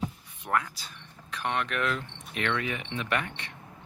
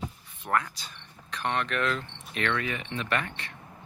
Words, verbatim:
flat cargo area in the back.